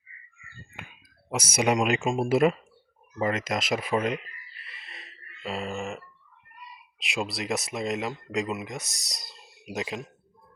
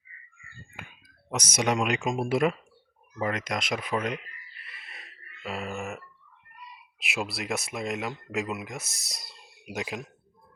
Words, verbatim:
আসসালামু আলাইকুম বন্ধুরা। বাড়িতে আসার পরে আ সবজি গাছ লাগাইলাম, বেগুন গাছ। দেখেন